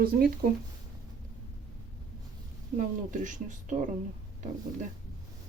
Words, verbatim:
Розмітку на внутрішню сторону, так буде